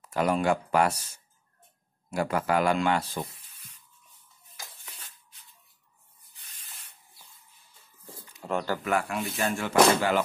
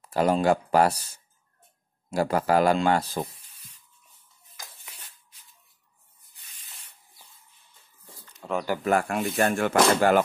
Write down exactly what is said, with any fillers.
Kalau nggak pas, nggak bakalan masuk. Roda belakang diganjel pakai balok